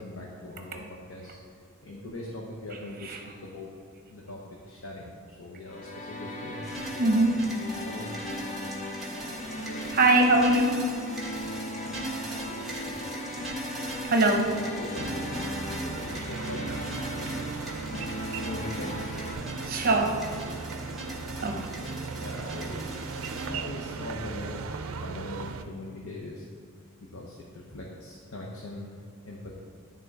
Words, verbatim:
welcome back to another podcast. In today's topic, we are going to speak about the topic sharing. So we are discussing this today. Mhm. Hi, how are you? Hello. Sure. Oh. Community is because it reflects connection, empathy,